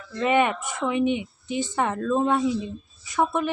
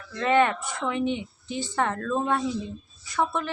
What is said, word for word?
RAB, সৈনিক, teacher, নৌবাহিনী সকলে